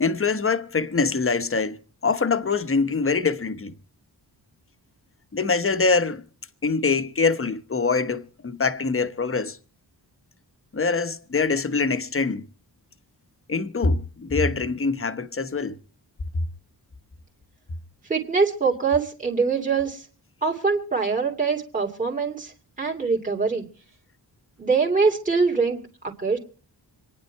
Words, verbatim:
influenced by fitness lifestyle, often approach drinking very differently. They measure their intake carefully to avoid impacting their progress, whereas their discipline extend into their drinking habits as well. Fitness focused individuals often prioritize performance and recovery. They may still drink occasionally,